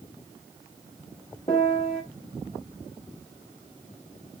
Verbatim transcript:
(no speech)